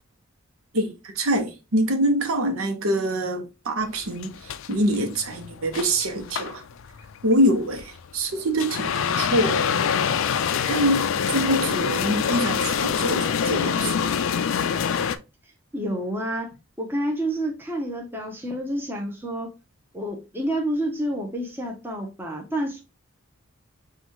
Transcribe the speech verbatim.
诶，阿菜，你刚刚看完那个八平迷你的宅女，有没有被吓一跳啊？我有诶，设计的挺不错的，但最后只能一张床就解决了事。有啊，我刚才就是看你的表情，我就想说，我应该不是只有我被吓到吧？但是